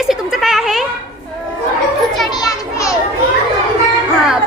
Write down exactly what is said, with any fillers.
तुमचं काय आहे? खिचडी आणि भेळ. हा